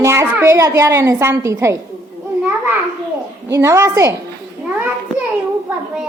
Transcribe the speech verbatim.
ને આજ પહેર્યા ત્યારે એને શાંતિ થઈ. ઈ નવા છે ઈ નવા છે નવા છે ઉપર